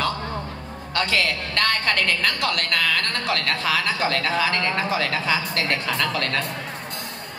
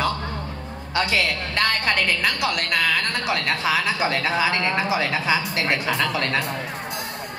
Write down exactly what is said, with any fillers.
เนาะโอเคได้ค่ะเด็กๆนั่งก่อนเลยนะนั่งนั่งก่อนเลยนะคะนั่งก่อนเลยนะคะเด็กๆนั่งก่อนเลยนะคะเด็กๆขานั่งก่อนเลยนะ